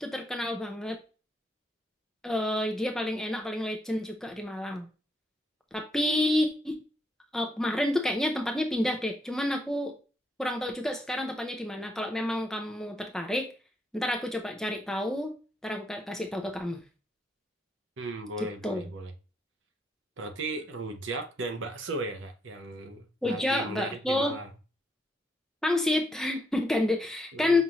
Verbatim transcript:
Itu terkenal banget. Eee, dia paling enak, paling legend juga di Malang. Tapi, eee, kemarin tuh kayaknya tempatnya pindah deh, cuman aku kurang tahu juga sekarang tempatnya di mana. Kalau memang kamu tertarik, entar aku coba cari tahu, entar aku ka kasih tahu ke kamu. Hmm, boleh Gitu. boleh boleh. Berarti rujak dan bakso ya, Kak, yang lagi Rujak, menarik di bakso Malang? pangsit. Kan de kan